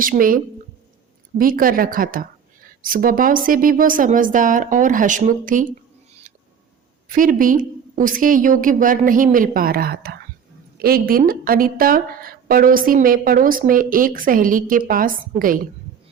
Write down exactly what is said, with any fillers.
में भी कर रखा था। स्वभाव से भी वो समझदार और हंसमुख थी, फिर भी उसके योग्य वर नहीं मिल पा रहा था। एक दिन अनीता पड़ोसी में पड़ोस में एक सहेली के पास गई।